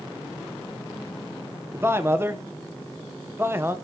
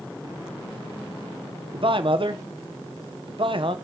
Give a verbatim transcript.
Goodbye, Mother. Goodbye, huh?